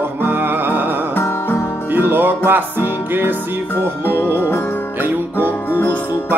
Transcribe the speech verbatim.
E logo assim que se formou em um concurso